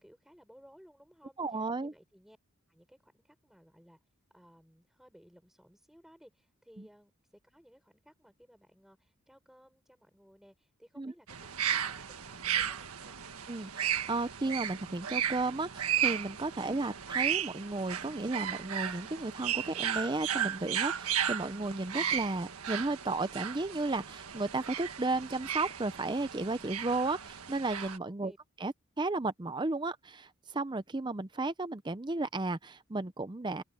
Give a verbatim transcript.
kiểu, khá là bối rối luôn, đúng hông? Đúng Như rồi. vậy thì nha, ngoài những cái khoảnh khắc mà, gọi là, ờm, hơi bị lộn xộn xíu đó đi, thì, ờ, sẽ có những cái khoảnh khắc mà khi mà bạn, ờ, trao cơm cho mọi người nè, thì không Ừm. biết là cái khoảnh khắc đó bạn sẽ làm cái gì vào bản thân? Ừm, ờ, khi mà mình thực hiện trao cơm á, thì mình có thể là thấy mọi người có nghĩa là mọi người những cái người thân của các em bé ở trong bệnh viện á, thì mọi người nhìn rất là nhìn hơi tội, cảm giác như là người ta phải thức đêm chăm sóc rồi phải chạy qua chạy vô á, nên là nhìn mọi người Hiểu. có vẻ khá là mệt mỏi luôn á. Xong rồi khi mà mình phát á, mình cảm giác là, à, mình cũng đã